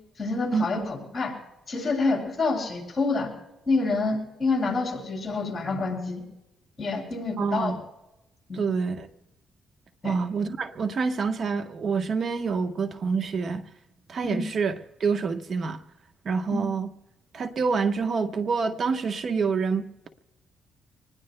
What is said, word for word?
首先他跑也跑不快，其次他也不知道谁偷的，那个人应该拿到手机之后就马上关机，也定位不哦，到。嗯，对，哇，对，我突然我突然想起来，我身边有个同学，他也嗯是丢手机嘛，然嗯后他丢完之后，不过当时是有人